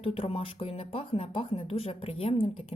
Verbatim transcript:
Тут ромашкою не пахне, а пахне дуже приємним таким